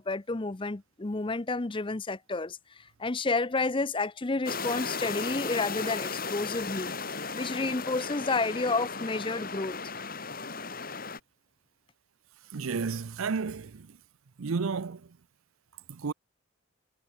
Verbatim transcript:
compared to movement momentum driven sectors, and share prices actually respond steadily rather than explosively, which reinforces the idea of measured growth. Yes, and you know,